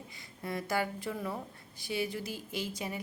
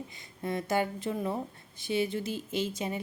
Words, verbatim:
তার জন্য সে যদি এই চ্যানেল